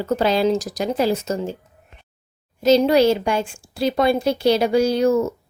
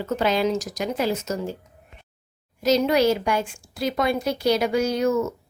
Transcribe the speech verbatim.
వరకు ప్రయాణించవచ్చని తెలుస్తుంది. రెండు air bags, three point three కేడబ్ల్యూ